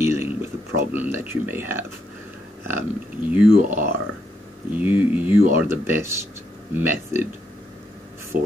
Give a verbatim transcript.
dealing with a problem that you may have. Um, you are you you are the best method for